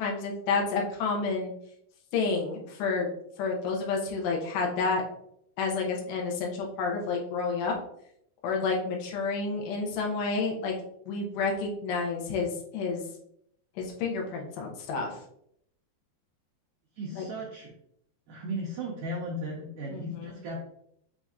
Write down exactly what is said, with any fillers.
Times if that's a common thing for for those of us who like had that as like a, an essential part of like growing up or like maturing in some way, like we recognize his his his fingerprints on stuff. He's Like, such I mean, he's so talented and he's mhm. just got